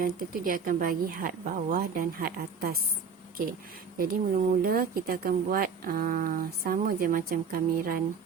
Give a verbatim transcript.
Dan tentu dia akan bagi had bawah dan had atas. Okey. Jadi mula-mula kita akan buat uh, sama je macam kamiran